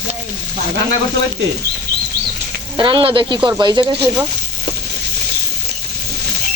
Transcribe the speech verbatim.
রান্না করতে পারতে রান্না দে কি করবা এই জায়গায় খাইবা